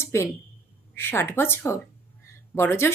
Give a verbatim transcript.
pen ষাট বছর, বড়জোর